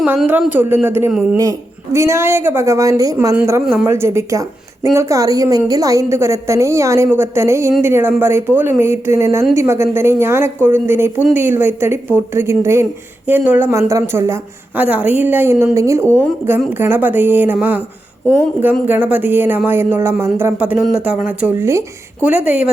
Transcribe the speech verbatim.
മന്ത്രം ചൊല്ലുന്നതിന് മുന്നേ വിനായക ഭഗവാന്റെ മന്ത്രം നമ്മൾ ജപിക്കാം. നിങ്ങൾക്ക് അറിയുമെങ്കിൽ ഐന്തുകരത്തനെ யானைமுகத்தனை இந்தினிளம்பரை போலும் ஏற்றின നന്ദി മകന്തനെ ஞானക്കൊഴുந்திനെ പുന്തിയിൽ വൈത്തടി പോற்றுകിன்றേൻ എന്നുള്ള മന്ത്രം ചൊല്ലാം. അതറിയില്ല എന്നുണ്ടെങ്കിൽ ഓം ഗം ഗണപതയേ നമ, ഓം ഗം ഗണപതിയേ നമ എന്നുള്ള മന്ത്രം പതിനൊന്ന് തവണ ചൊല്ലി കുലദൈവ